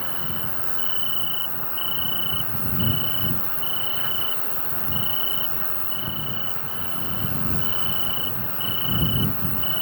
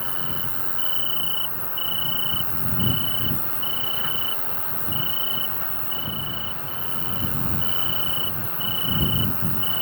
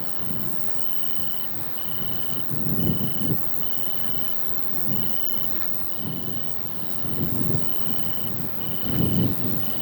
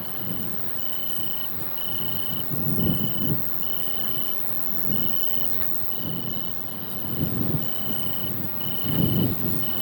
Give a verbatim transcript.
(no speech)